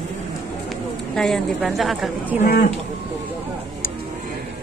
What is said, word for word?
Nah yang dibantu agak kecil.